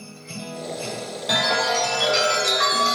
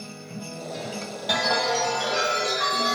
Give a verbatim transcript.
(no speech)